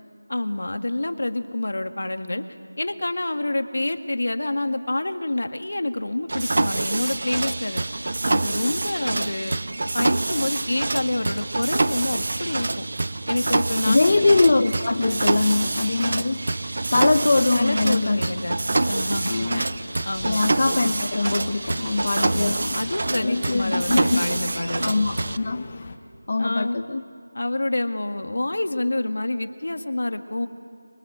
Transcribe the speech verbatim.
ஆமா. அதெல்லாம் பிரதீப் குமாரோட பாடல்கள். எனக்கு ஆனா அவரோட பேர் தெரியாது. ஆனா அந்த பாடல்கள் நெறைய எனக்கு ரொம்ப பிடிக்கும். அது என்னோட பிளேலிஸ்ட்ல இருக்கு. அது ரொம்ப ஒரு படிக்கும்போது கேட்டாலே அவரோட குரல் வந்து அப்படி இருக்கும். எனக்கு இப்போ நான் ஜெய்பீம்ல ஒரு பாட்டு இருக்குல்லங்க. அது என்னது? தலகோதும் தலக்கோதும் எனக்கு எனக்கு ஆமா. என் அக்கா பையனுக்கு அது ரொம்ப பிடிக்கும். அவன் பாடிட்டே இருப்பான். அதுவும் பிரதீப் குமார் அவர்கள் பாடின பாடல் தான். ஆமா. அதான் அவங்க ஆ பாட்டது. அவருடைய வா வாய்ஸ் வந்து ஒரு மாரி வித்தியாசமா இருக்கும்.